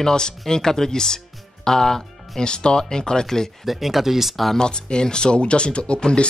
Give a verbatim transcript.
ink cartridges are installed incorrectly. The ink cartridges are not in, so we just need to open this